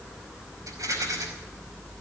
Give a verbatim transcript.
(no speech)